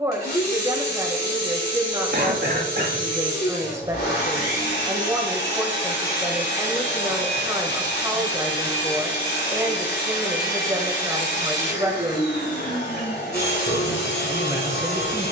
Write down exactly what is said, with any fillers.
Of course, the Democratic leaders did not welcome the sixty days unexpectedly, and warmly forced them to spend an endless amount of time apologizing for and explaining the Democratic Party's record.